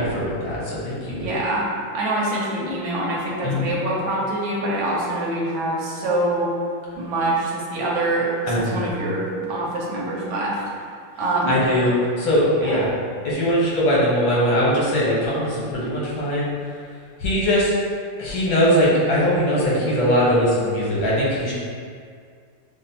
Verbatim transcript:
effort with that, so thank you. Yeah. I know I sent you an email, and I think that's Mhm. maybe what prompted you, but I also know you have so much since the other I since one of do. your office members left. I Um do. So, yeah, yeah. if you wanna just go by the mobile one, I would just say, like, Compass is pretty much fine. He just he knows, like I hope he knows, like, he's allowed to listen to music. I think he sh